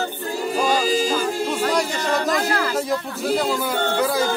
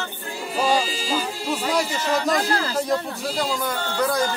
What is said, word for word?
Тут знаєте, що одна жінка, я тут живе, вона вбирає